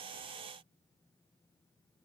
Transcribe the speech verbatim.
(no speech)